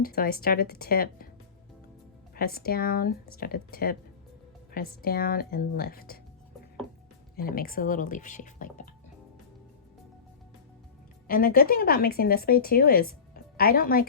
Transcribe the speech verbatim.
So I start at the tip, press down, start at the tip, press down and lift. And it makes a little leaf shape like that. And the good thing about mixing this way too is I don't like